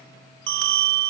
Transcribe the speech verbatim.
(no speech)